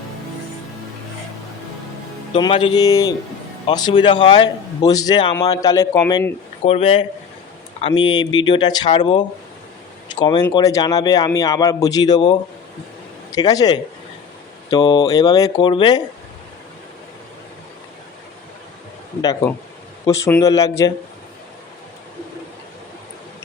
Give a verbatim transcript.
তোমরা যদি অসুবিধা হয় বুঝতে আমার তাহলে কমেন্ট করবে, আমি এই ভিডিওটা ছাড়বো, কমেন্ট করে জানাবে, আমি আবার বুঝিয়ে দেবো, ঠিক আছে? তো এভাবে করবে। দেখো খুব সুন্দর লাগছে।